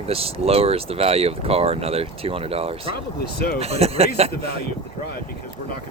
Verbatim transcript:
This lowers the value of the car another two hundred dollars. Probably so, but it raises the value of the drive because we're not going